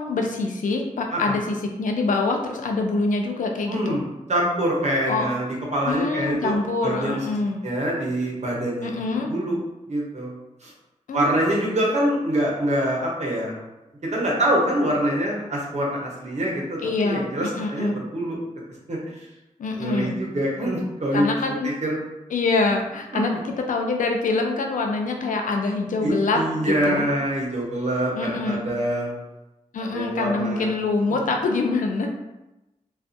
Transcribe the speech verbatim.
Bersisik, pa ada Heeh. sisiknya di bawah, terus ada bulunya juga, kayak gitu? Mhm, campur Oh, kayaknya, di kepalanya kayaknya mmm, tuh campur, bagian mhm. sisiknya, di badannya itu Mhm. bulu, gitu. Warnanya Mmm. juga kan nggak nggak apa ya, kita nggak tahu kan warnanya as warna aslinya gitu, tapi yang Iya, jelas mhm katanya mhm. berbulu gitu. Ngeri Mhm. juga kan kalau Karena kan dipikir-pikir. iya, karena Mhm. kita taunya dari film kan warnanya kayak agak hijau I gelap iya, gitu. hijau gelap Mhm. kadang-kadang, ada Mhm, yang karena warna mungkin lumut apa gimana.